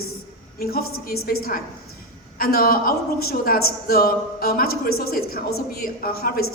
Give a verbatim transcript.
Minkowski spacetime. And uh, our group showed that the uh, magic resources can also be uh, harvested